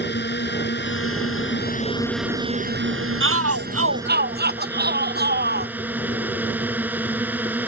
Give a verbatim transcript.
Ow, ow, ow, ow, ow, ow.